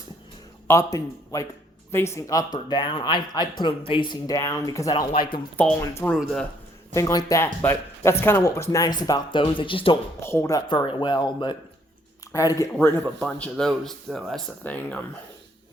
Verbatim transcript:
up and, like, facing up or down. I, I put them facing down because I don't like them falling through the thing like that. But that's kind of what was nice about those. They just don't hold up very well, but I had to get rid of a bunch of those, so that's the thing. Um,